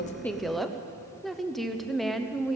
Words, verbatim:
to think ill of. Nothing due to the man whom we